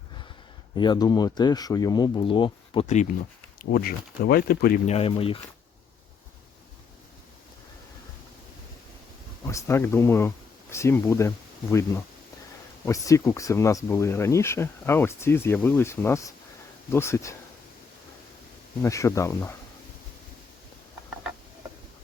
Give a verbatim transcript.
я думаю, те, що йому було потрібно. Отже, давайте порівняємо їх. Ось так, думаю, всім буде видно. Ось ці кукси в нас були раніше, а ось ці з'явились в нас досить нещодавно.